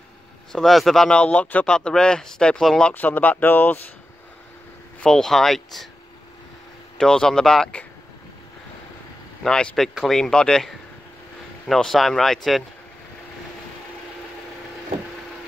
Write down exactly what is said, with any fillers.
So there's the van all locked up at the rear, staple and locks on the back doors, full height doors on the back, nice big clean body, no sign writing.